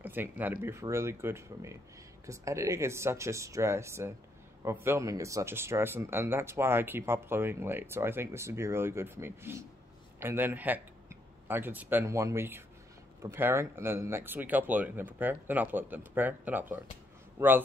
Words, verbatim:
I think that'd be really good for me, because editing is such a stress, and well, filming is such a stress, and, and that's why I keep uploading late, so I think this would be really good for me. And then, heck, I could spend one week preparing, and then the next week uploading, then prepare, then upload, then prepare, then upload. Rather